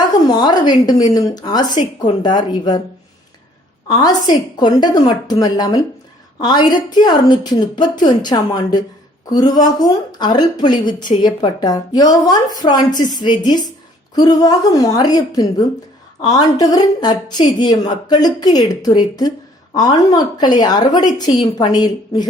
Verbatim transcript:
மாற வேண்டும் என்னும் ஆசை கொண்டார் இவர். ஆசை கொண்டது மட்டுமல்லாமல் ஆயிரத்தி அறுநூற்றி முப்பத்தி ஒன்றாம் ஆண்டு குருவாகவும் அருள் பொழிவு செய்யப்பட்டார். யோவான் பிரான்சிஸ் ரெஜிஸ் குருவாக மாறிய பின்பு ஆண்டவரின் நற்செய்தியை மக்களுக்கு எடுத்துரைத்து ஆன்மாக்களை அறுவடை செய்யும் பணியில் மிக